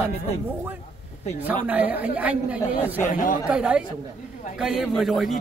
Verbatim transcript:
Sau này anh anh anh ấy sửa những cây đấy, cây vừa rồi đi